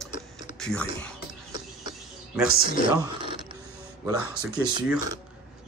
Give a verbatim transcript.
Purée. Merci, hein. Voilà, ce qui est sûr,